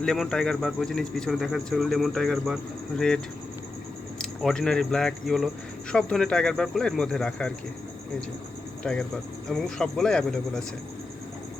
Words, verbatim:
Lemon tiger বার পড়ছে, নিচ পিছনে দেখা যাচ্ছে লেমন টাইগার বার, রেড, অর্ডিনারি, ব্ল্যাক, ইয়েলো, সব ধরনের টাইগার বারগুলো এর মধ্যে রাখা আর কি। এই যে টাইগার বার, এবং সবগুলোই অ্যাভেলেবল আছে।